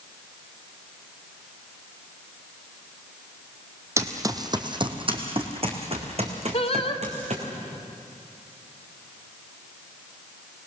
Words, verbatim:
(no speech)